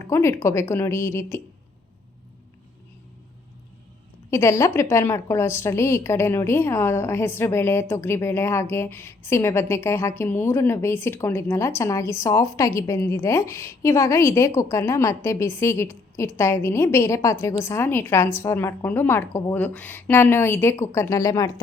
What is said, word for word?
ಮಾಡ್ಕೊಂಡು ಇಟ್ಕೋಬೇಕು ನೋಡಿ ಈ ರೀತಿ. ಇದೆಲ್ಲ ಪ್ರಿಪೇರ್ ಮಾಡ್ಕೊಳ್ಳೋ ಅಷ್ಟರಲ್ಲಿ ಈ ಕಡೆ ನೋಡಿ ಹೆಸರುಬೇಳೆ, ತೊಗರಿಬೇಳೆ ಹಾಗೆ ಸೀಮೆ ಬದನೆಕಾಯಿ ಹಾಕಿ ಮೂರನ್ನು ಬೇಯಿಸಿಟ್ಕೊಂಡಿದ್ನಲ್ಲ, ಚೆನ್ನಾಗಿ ಸಾಫ್ಟಾಗಿ ಬೆಂದಿದೆ. ಇವಾಗ ಇದೇ ಕುಕ್ಕರ್ನ ಮತ್ತೆ ಬಿಸಿಗೆ ಇಟ್ ಇಡ್ತಾ ಇದ್ದೀನಿ. ಬೇರೆ ಪಾತ್ರೆಗೂ ಸಹ ನೀವು ಟ್ರಾನ್ಸ್ಫರ್ ಮಾಡಿಕೊಂಡು ಮಾಡ್ಕೋಬೋದು. ನಾನು ಇದೇ ಕುಕ್ಕರ್ನಲ್ಲೇ ಮಾಡ್ತೀನಿ.